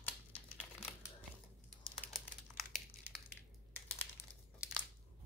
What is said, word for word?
(no speech)